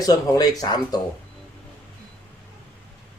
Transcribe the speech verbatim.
ส่วนของเลขสามตัว